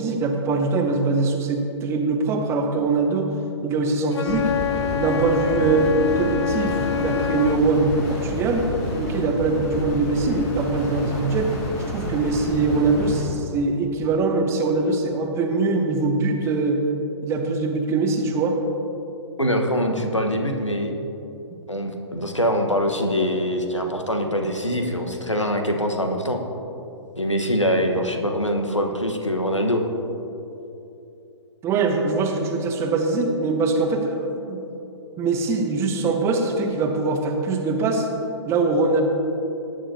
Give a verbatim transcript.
c'est que la plupart du temps, il va se baser sur ses dribbles propres, alors que Ronaldo, il a aussi son physique. D'un point de vue euh, collectif, il a pris l'Euro avec le Portugal. Ok, il n'a pas la Coupe du Monde de Messi, mais d'un point de vue individuel, je trouve que Messi et Ronaldo, c'est équivalent, même si Ronaldo, c'est un peu mieux niveau but. Euh, il a plus de buts que Messi, tu vois. Oui, mais après, on, tu parles des buts, mais on, dans ce cas, on parle aussi des ce qui est important, les pas décisifs. On sait très bien à quel point c'est important. Et Messi, il a, il a je sais pas combien de fois plus que Ronaldo. Ouais, je, je vois ce que tu veux dire sur les passes décisives, mais parce qu'en fait, Messi, juste son poste, fait qu'il va pouvoir faire plus de passes, là où Ronaldo.